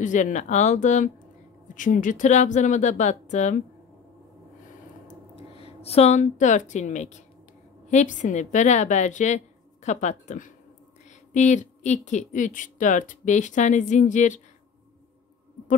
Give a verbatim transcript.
üzerine aldım. Üçüncü trabzanımı da battım. Son dört ilmek. Hepsini beraberce kapattım. bir, iki, üç, dört, beş tane zincir.